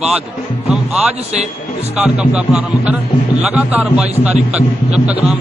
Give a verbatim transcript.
बाद हम आज से इस कार्यक्रम का प्रारंभ कर लगातार बाईस तारीख तक, जब तक राम